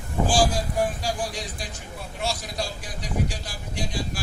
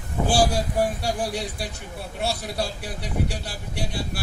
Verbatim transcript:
Robert Conta, Volgez, Tachiko, Rocker, Dog, the Figure,